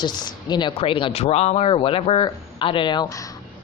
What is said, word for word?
just, you know, creating a drama or whatever. I don't know.